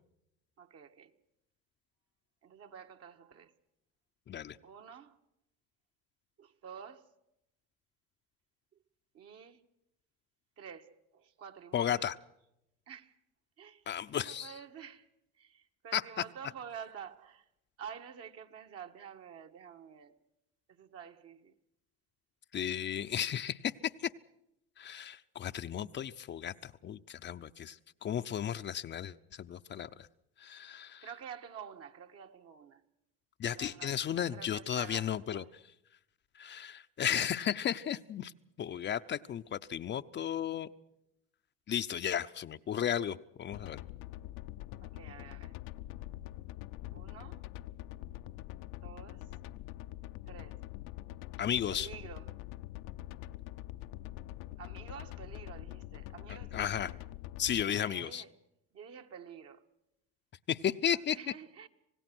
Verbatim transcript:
Ok, ok. Entonces voy a contar hasta tres. Dale. Uno, dos y tres. Cuatro y Fogata. Ah, pues. Cuatrimoto, fogata. Ay, no sé qué pensar. Déjame ver, déjame ver. Eso está difícil. Sí. Cuatrimoto y fogata. Uy, caramba, ¿qué es? ¿Cómo podemos relacionar esas dos palabras? Creo que ya tengo una, creo que ya tengo una. ¿Ya Pero no, tienes una? pero no Yo sé a todavía no, pero. dónde. Fogata con cuatrimoto. Listo, ya, se me ocurre algo. Vamos a ver. Ok, a ver, a ver. Uno, dos, tres. Amigos. Peligro. Amigos, peligro, dijiste. Amigos, tú Ajá. dijiste. Sí, yo dije Yo amigos. dije, yo dije peligro. Ok.